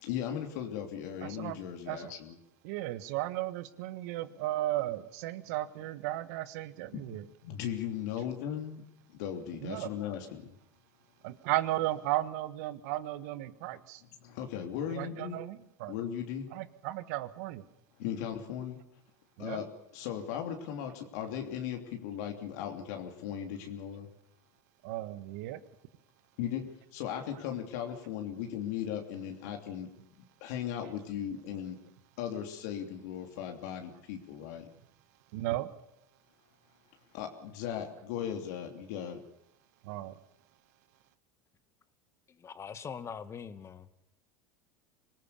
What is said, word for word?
Yeah, I'm in the Philadelphia area. That's I'm in New Jersey, that's actually. Yeah, so I know there's plenty of uh, saints out there. God got saints everywhere. Do you know them, though, D? That's no. what I'm asking. I know them. I know them. I know them in Christ. Okay, where are like you? Know me? Where are you, D? I'm in, I'm in California. You in California? Yeah. Uh, so if I were to come out to, are there any of people like you out in California that you know of? Uh, yeah. You do? So I can come to California. We can meet up, and then I can hang out with you and other saved and glorified body people, right? No. Uh, Zach, go ahead, Zach. You got it. Uh, nah, it's on Naveen, man.